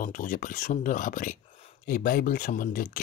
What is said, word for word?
दोजे परिसुन्दर भाବରେ ଏହି ବାଇବେଲ ସମ୍ବନ୍ଧୀୟ